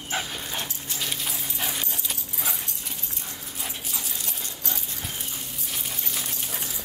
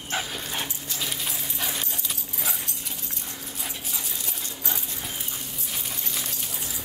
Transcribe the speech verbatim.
(no speech)